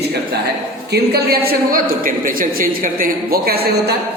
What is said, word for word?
करता है। Chemical reaction हुआ तो टेम्परेचर चेंज करते हैं। वो कैसे होता है?